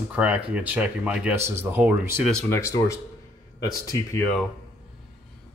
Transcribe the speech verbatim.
cracking and checking. My guess is the holder. You see this one next door? That's T P O.